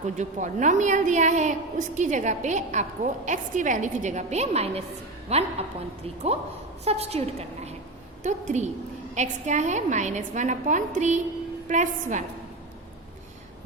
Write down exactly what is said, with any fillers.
को जो पॉलिनोमियल दिया है उसकी जगह पे आपको x की वैल्यू की जगह पे माइनस वन अपॉन थ्री को सब्स्टिट्यूट करना है। तो थ्री, x क्या है minus one upon three plus one,